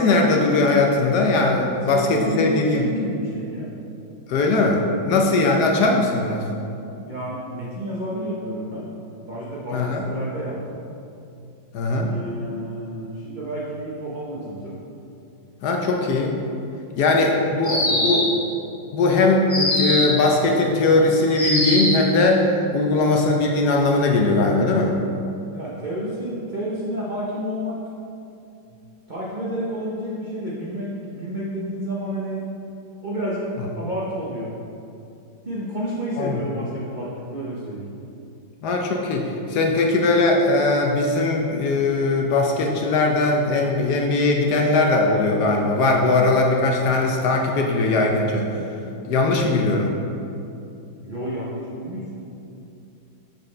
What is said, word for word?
Nerede duruyor hayatında? Yani basketi sevdiğin. Öyle mi? Nasıl yani? Açar mısın biraz? Ya metin yazarlığı yapıyorum ben. Daha önce bazı sitelerde yaptım. Hı hı. Ee, şimdi belki bir info falan atılacak. Ha çok iyi. Yani bu bu, bu hem e, basketin teorisini bildiğin hem de uygulamasını bildiğin anlamına geliyor galiba, değil mi? Ya teorisi, teorisine hakim olmak, takip ederek olabilecek bir şey de bilmek, bilmek dediğin zaman hani o birazcık abartı oluyor. Diyelim konuşmayı seviyorum basketbol hakkında, öyle söyleyeyim. Ha çok iyi. Sen peki böyle e, bizim e, basketçilerden N B A'ye gidenler de oluyor galiba. Var bu aralar birkaç tanesi takip ediliyor yaygınca. Yanlış mı biliyorum?